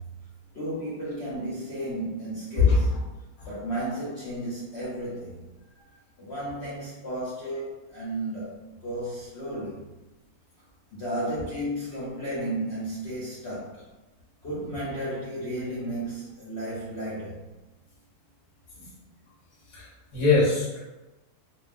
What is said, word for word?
Two people can be same in skills, but mindset changes everything. One thinks positive and goes slowly. The other keeps complaining and stays stuck. Good mentality really makes life lighter. Yes,